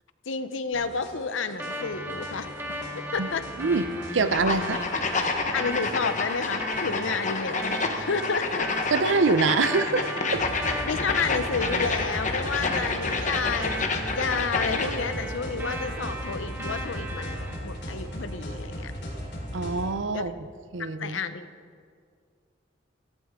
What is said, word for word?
จริงๆแล้วก็คืออ่านหนังสือค่ะ อืม เกี่ยวกับอะไรคะ? อ่านหนังสือสอบได้ไหมคะ? หรืองานอดิเรก? ก็ได้อยู่นะ นี่ชอบอ่านหนังสืออยู่แล้ว ไม่ว่าจะนิยาย จิตวิทยา อะไรพวกเนี้ย แต่ช่วงนี้ว่าจะสอบ TOEIC เพราะว่า TOEIC มันหมดอายุพอดี อะไรเงี้ย อ๋อ ก็เลยโอเค ตั้งใจอ่านอีก